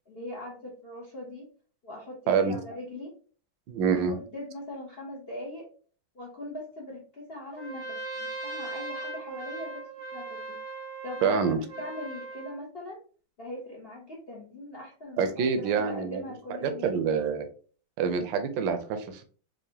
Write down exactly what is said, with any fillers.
اللي هي قعدة الفراشة دي، وأحط إيدي حلو. على رجلي امم. لمدة مثلا خمس دقايق، وأكون بس مركزة على النفس، مش سامعة أي حاجة حواليا غير صوت نفسي. لو جربت فاهمك. إنك تعمل كده مثلا، ده هيفرق معاك جدا. دي من أحسن النصائح أكيد اللي أقدر يعني من أقدمها لكل الحاجات اللي اللي من الحاجات اللي هتخفف